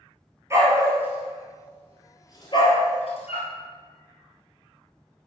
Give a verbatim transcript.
(no speech)